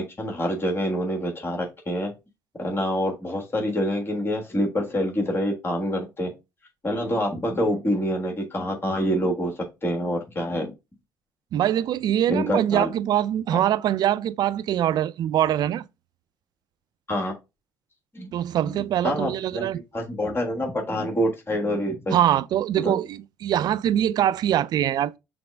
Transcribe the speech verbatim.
Connection हर जगह इन्होंने बिछा रखे हैं, है ना? और बहुत सारी जगह किन के स्लीपर सेल की तरह ये काम करते हैं, है ना? तो आपका क्या ओपिनियन है कि कहाँ कहाँ ये लोग हो सकते हैं और क्या है भाई देखो ये ना इनका पंजाब स्थान? के पास, हमारा पंजाब के पास भी कहीं ऑर्डर बॉर्डर है ना, हाँ तो सबसे पहला हाँ तो मुझे लग रहा है बॉर्डर है ना, पठानकोट साइड और ये साइड। हाँ तो देखो यहाँ से भी ये काफी आते हैं यार,